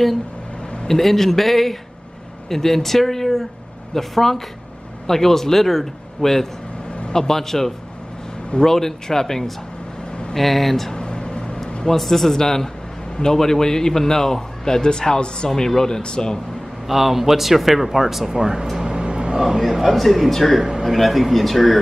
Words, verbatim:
in the engine bay, in the interior, the frunk, like it was littered with a bunch of rodent trappings. And once this is done, nobody will even know that this housed so many rodents. So um, what's your favorite part so far? Oh man, I would say the interior. I mean, I think the interior